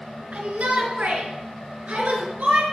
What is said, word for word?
I'm not afraid. I was born